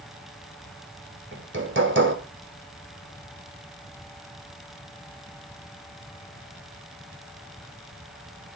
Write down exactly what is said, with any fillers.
(no speech)